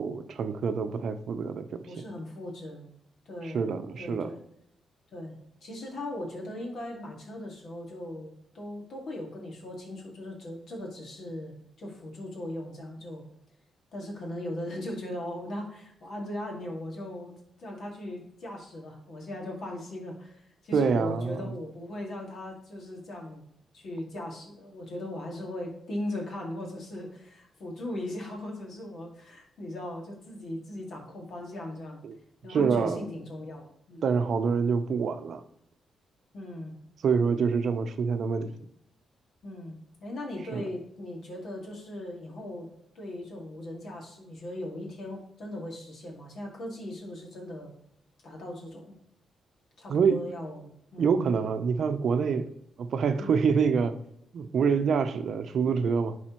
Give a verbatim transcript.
乘客都不太负责的这片。不是很负责。是对的，是的。对对对，其实他我觉得应该买车的时候就都都会有跟你说清楚，就是这这个只是就辅助作用，这样就。但是可能有的人就觉得哦，那我按这个按钮我就让他去驾驶了，我现在就放心了。其实对呀，我觉得我不会让他就是这样去驾驶的，我觉得我还是会盯着看，或者是辅助一下，或者是我你知道就自己自己掌控方向这样，因为是啊，安全性挺重要。但是好多人就不管了，嗯所以说就是这么出现的问题。嗯，哎，那你是的。对你觉得就是以后对于这种无人驾驶，你觉得有一天真的会实现吗？现在科技是不是真的达到这种差不所以多要嗯有可能啊，你看国内呃不还推那个无人驾驶的出租车吗？